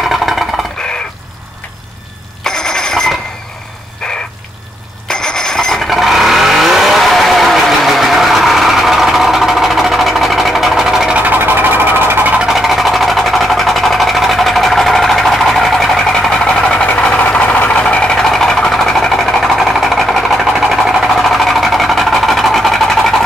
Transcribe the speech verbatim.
(no speech)